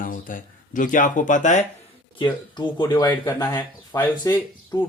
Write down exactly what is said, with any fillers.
होता है, जो कि आपको पता है कि टू को डिवाइड करना है फाइव से, टू